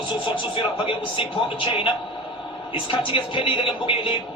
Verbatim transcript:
선수 수비를 하게 우시 포함 체인은 이스카치게 스페니르겐 무게리